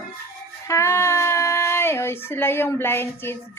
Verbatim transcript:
Hi! O, sila yung blind kids.